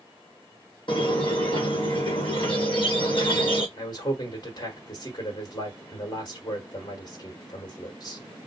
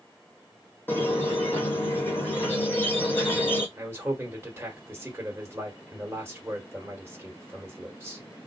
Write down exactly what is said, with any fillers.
I was hoping to detect the secret of his life in the last words that might escape from his lips.